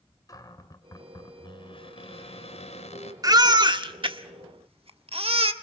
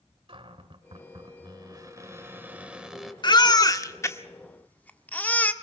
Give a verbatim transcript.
(no speech)